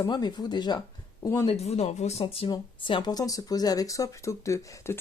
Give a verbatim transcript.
Moi, mais vous déjà, où en êtes-vous dans vos sentiments? C'est important de se poser avec soi plutôt que de, de